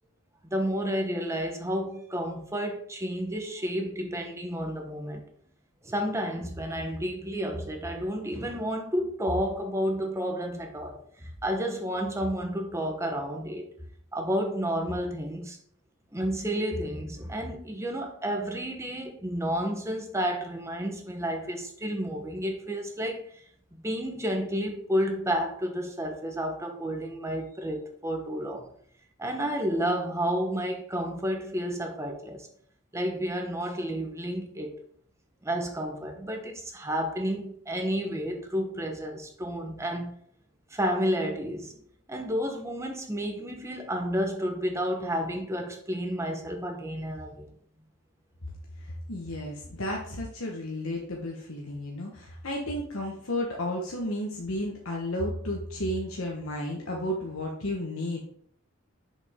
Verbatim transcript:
the more I realize how comfort changes shape depending on the moment. Sometimes, when I'm deeply upset, I don't even want to talk about the problems at all. I just want someone to talk around it about normal things and silly things and you know everyday nonsense that reminds me life is still moving. It feels like being gently pulled back to the surface after holding my breath for too long. And I love how my comfort feels effortless, like we are not labeling it as comfort, but it's happening anyway through presence, tone, and familiarities. And those moments make me feel understood without having to explain myself again and again. Yes, that's such a relatable feeling, you know. I think comfort also means being allowed to change your mind about what you need.